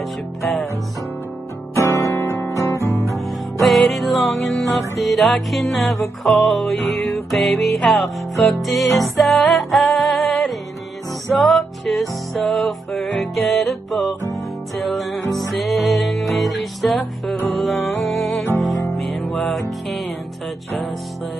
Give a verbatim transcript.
should pass. Waited long enough that I can never call you. Baby, how fucked is that? And it's all just so forgettable till I'm sitting with your stuff alone. Man, why can't I just let